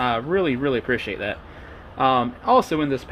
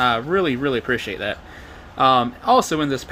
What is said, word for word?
I really, really appreciate that. Um, also in this